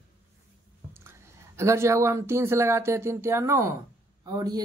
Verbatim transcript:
अगर जो है वो हम तीन से लगाते हैं तीन तिया नौ और ये